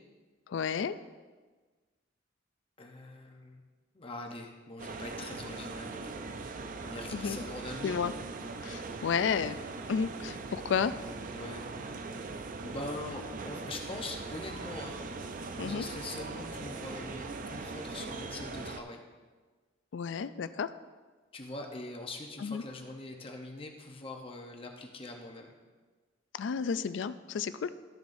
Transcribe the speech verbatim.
Ouais. Hem, bah, allez, bon, je vais pas être très original. On va dire qu'il Mmh mh. s'abandonne. Dis-moi. Ouais. Mmh mh. Pourquoi? Ouais. Ben, en je pense, honnêtement, hein, Mmh ce mh. serait seulement pour, hem, comprendre son éthique de travail. Ouais, d'accord. Tu vois? Et ensuite, une Mmh fois que mh. la journée est terminée, pouvoir, heu, l'appliquer à moi-même. Ah, ça, c'est bien, ça, c'est cool.